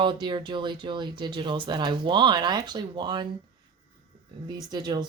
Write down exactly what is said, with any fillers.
Oh, dear Julie, Julie digitals that I won. I actually won these digitals